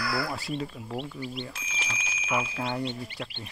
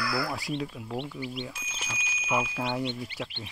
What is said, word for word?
bốn acidic bốn cứ việc vào cài như bị chặt kìa